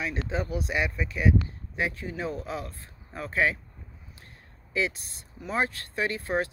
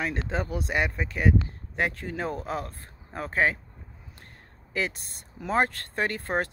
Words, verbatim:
the devil's advocate that you know of. Okay, it's March thirty-first,